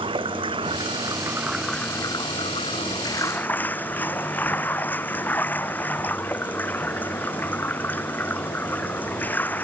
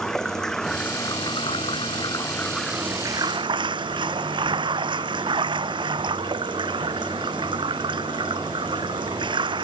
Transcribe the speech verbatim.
(no speech)